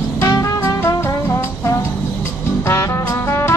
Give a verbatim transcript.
(no speech)